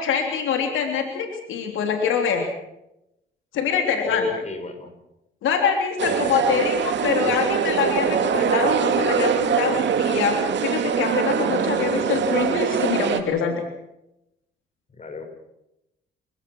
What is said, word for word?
trending ahorita en Netflix y pues la quiero ver. Se mira interesante. Sí, bueno. No la he visto como te digo, pero alguien me la había recomendado y me la había gustado y ya, fíjate que apenas mucho había visto el trailer y se mira muy interesante. Vale.